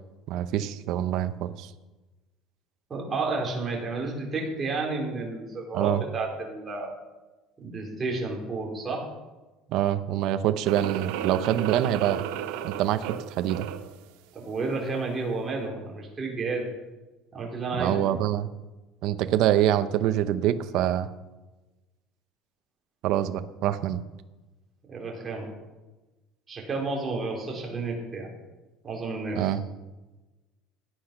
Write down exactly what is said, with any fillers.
ما فيش اونلاين خالص. اه عشان ما يتعملوش ديتكت يعني من السيرفرات اه. بتاعت البلاي ستيشن فور، صح؟ اه، وما ياخدش بان، لو خد بان هيبقى انت معاك حتة حديدة. طب وايه الرخامة دي؟ هو ماله؟ انا مشتري الجهاز، عملت اللي انا ما عايزه. هو بقى انت كده ايه، عملت له جيري بريك، ف خلاص بقى راح منك. ايه الرخامة؟ عشان كده معظم ما بيوصلش عليه نت يعني، معظم الناس. اه.